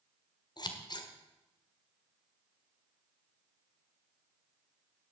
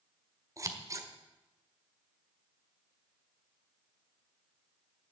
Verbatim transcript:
(no speech)